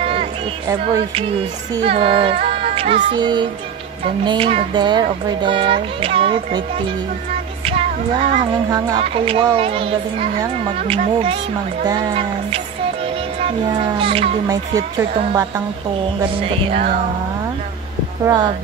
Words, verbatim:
If ever you see her, you see the name there, over there. It's very pretty. Yeah, hangang-hanga ako. Wow, ang galing niyang mag-moves, mag-dance. Yeah, maybe my future tong batang to. Ang galing-galing niya. Grabe.